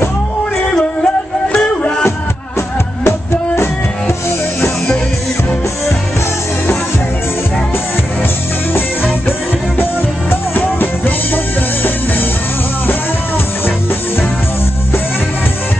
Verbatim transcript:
Won't even let me ride. No thing, baby.